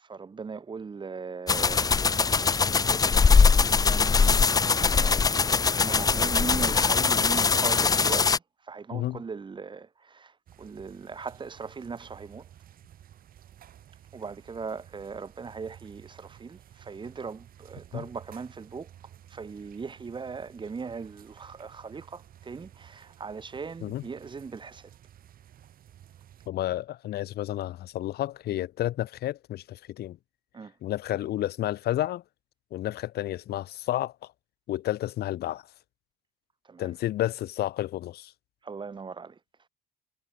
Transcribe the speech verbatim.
فربنا يقول آه، فهيموت مهم. كل ال كل ال حتى إسرافيل نفسه هيموت. وبعد كده آه، ربنا هيحيي إسرافيل فيضرب ضربة كمان في البوق فيحيي بقى جميع الخ- الخليقة تاني علشان مهم. يأذن بالحساب. هما أنا آسف بس أنا هصلحك، هي التلات نفخات مش نفختين. مم. النفخة الأولى اسمها الفزع، والنفخة التانية اسمها الصعق، والتالتة اسمها البعث. تمام. تنسيت بس الصعق اللي في النص. الله ينور عليك.